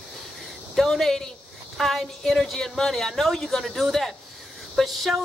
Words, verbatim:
donating time, energy, and money. I know you're going to do that, but show